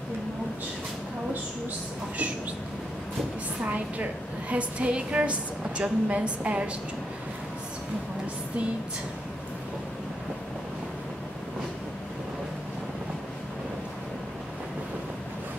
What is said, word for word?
remote power source or source beside hashtag's adjustments at seat.